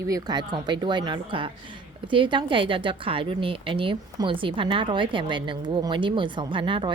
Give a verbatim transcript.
รีวิวขายของไปด้วยเนาะลูกค้าที่ตั้งใจจะจะขายรุ่นนี้อันนี้หมื่นสี่พันห้าร้อยแถมแหวนหนึ่งวงวันนี้หมื่นสองพันห้าร้อย